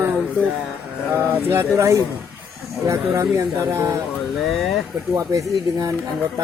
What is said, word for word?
untuk uh, silaturahim silaturahmi antara oleh ketua P S I dengan anggota